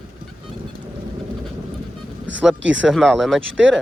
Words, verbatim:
Слабкі сигнали на чотири.